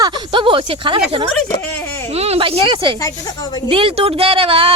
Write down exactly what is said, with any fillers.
তবু সে খারাপ আছে না হুম ভাই গেছে দিল টুট গয়া রে ভাই।